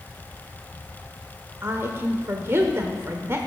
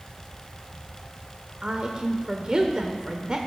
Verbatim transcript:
I can forgive them for that.